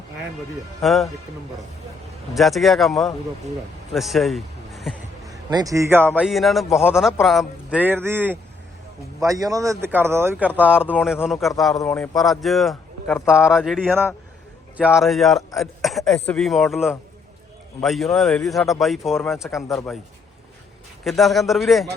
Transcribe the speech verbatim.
ਐਨ ਵਧੀਆ ਹਾਂ ਇੱਕ ਨੰਬਰ ਜੱਚ ਗਿਆ ਕੰਮ ਪੂਰਾ ਪੂਰਾ ਅੱਛਾ ਜੀ ਨਹੀਂ ਠੀਕ ਆ ਬਾਈ ਇਹਨਾਂ ਨੇ ਬਹੁਤ ਨਾ ਦੇਰ ਦੀ ਬਾਈ ਉਹਨਾਂ ਦੇ ਕਰਦਾ ਵੀ ਕਰਤਾਰ ਦਵਾਉਣੇ ਤੁਹਾਨੂੰ ਕਰਤਾਰ ਦਵਾਉਣੇ ਪਰ ਅੱਜ ਕਰਤਾਰ ਆ ਜਿਹੜੀ ਹੈ ਨਾ ਚਾਰ ਹਜ਼ਾਰ ਐਸ ਵੀ ਮਾਡਲ ਬਾਈ ਉਹਨਾਂ ਨੇ ਲੈ ਲਈ ਸਾਡਾ ਬਾਈ ਫੋਰਮੈਨ ਸਿਕੰਦਰ ਬਾਈ ਕਿੱਦਾਂ ਸਿਕੰਦਰ ਵੀਰੇ